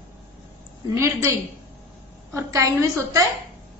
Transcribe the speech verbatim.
निर्दयी और काइंडनेस होता है